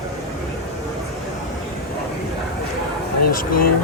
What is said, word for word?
Old school.